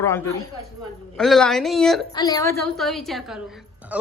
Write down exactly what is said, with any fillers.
વાંધો નહીં એટલે લાય નહીં યાર લેવા જાઉં તો વિચાર કરું